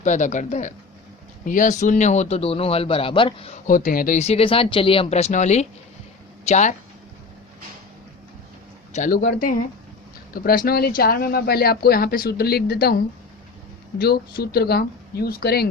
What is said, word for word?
पैदा करता है, यह शून्य हो तो दोनों हल बराबर होते हैं। तो इसी के साथ चलिए हम प्रश्नावली चार चालू करते हैं। तो प्रश्नावली चार में मैं पहले आपको यहाँ पे सूत्र लिख देता हूँ, जो सूत्र का हम यूज करेंगे।